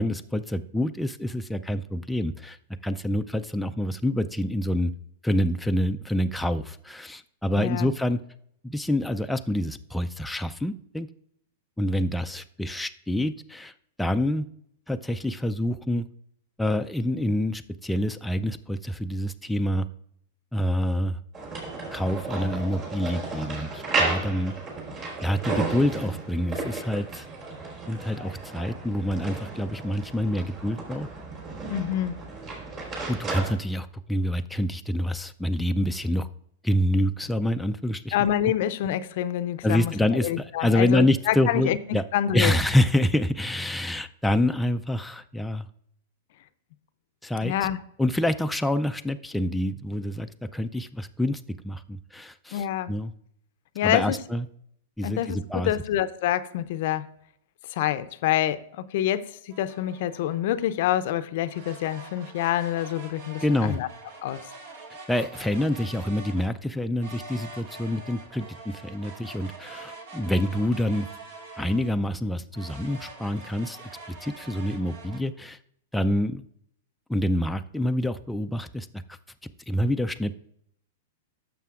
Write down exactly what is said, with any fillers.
Wenn das Polster gut ist, ist es ja kein Problem. Da kannst du ja notfalls dann auch mal was rüberziehen in so 'n für 'nen für 'nen für 'nen Kauf. Aber Ja. insofern 'n bisschen also erst mal dieses Polster schaffen, denke ich. Und wenn das besteht, dann tatsächlich versuchen, äh, in in 'n spezielles eigenes Polster für dieses Thema, äh, Kauf einer Immobilie gehen und da dann, ja, die Geduld aufbringen. Es ist halt sind halt auch Zeiten, wo man einfach, glaube ich, manchmal mehr Geduld braucht. Mhm. Gut, du kannst natürlich auch gucken, inwieweit könnte ich denn was mein Leben 'n bisschen noch genügsamer in Ja, Anführungsstrichen mein machen. Leben ist schon extrem Ah, genügsam, siehst du, muss ich dann ist ehrlich sagen. also, wenn da Also, nichts da zu kann ich holen echt nix ja. dran drehen. Dann einfach, ja Zeit Ja. und vielleicht auch schauen nach Schnäppchen, die wo du sagst: „Da könnte ich was günstig machen“, Ja. ne? Aber Ja, das erst ist mal diese das diese ist gut, dass Basis. du das sagst mit dieser Zeit, weil okay, jetzt sieht das für mich halt so unmöglich aus, aber vielleicht sieht das ja in fünf Jahren oder so wirklich 'n bisschen Genau. anders auch aus. Weil verändern sich ja auch immer die Märkte verändern sich, die Situation mit den Krediten verändert sich. Und wenn du dann einigermaßen was zusammensparen kannst, explizit für so 'ne Immobilie, dann und den Markt immer wieder auch beobachtest, da k gibt's immer wieder Schnipp